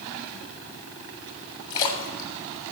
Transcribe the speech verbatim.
(no speech)